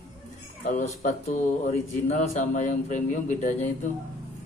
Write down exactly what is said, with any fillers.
Kalau sepatu original sama yang premium bedanya itu